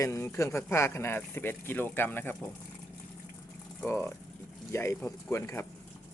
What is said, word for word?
เป็นเครื่องซักผ้าขนาดสิบเอ็ดกิโลกรัมนะครับผมก็ใหญ่พอสมควรครับ